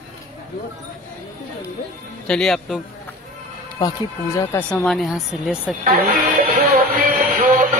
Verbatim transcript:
चलिए आप लोग बाकी पूजा का सामान यहाँ से ले सकते हैं।